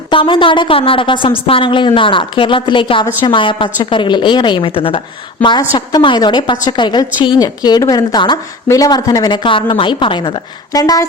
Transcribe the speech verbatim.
തമിഴ്നാട്, കർണാടക സംസ്ഥാനങ്ങളിൽ നിന്നാണ് കേരളത്തിലേക്ക് ആവശ്യമായ പച്ചക്കറികളിൽ ഏറെയും എത്തുന്നത്. മഴ ശക്തമായതോടെ പച്ചക്കറികൾ ചീഞ്ഞ് കേടുവരുന്നതാണ് വിലവർദ്ധനവിന് കാരണമായി പറയുന്നത്. രണ്ടാഴ്ച